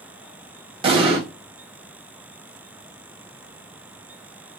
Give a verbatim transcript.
(no speech)